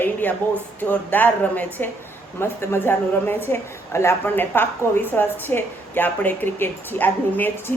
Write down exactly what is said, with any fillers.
India બહુ જોરદાર રમે છે, મસ્ત મજાનું રમે છે. એટલે આપણને પાક્કો વિશ્વાસ છે કે આપણે ક્રિકેટ આજની મેચ